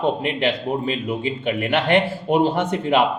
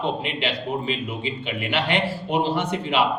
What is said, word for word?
आपको अपने डैशबोर्ड में लॉगिन कर लेना है और वहां से फिर आप